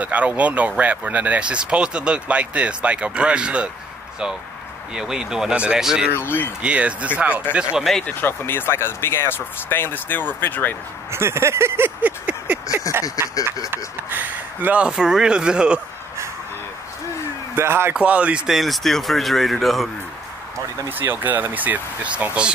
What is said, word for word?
Look, I don't want no wrap or none of that. It's supposed to look like this, like a brush look. So, yeah, we ain't doing none of that shit. Literally. Yeah, it's this how this what made the truck for me. It's like a big ass stainless steel refrigerator. No, for real though. Yeah. That high quality stainless steel refrigerator though. Marty, let me see your gun. Let me see if this is gonna go.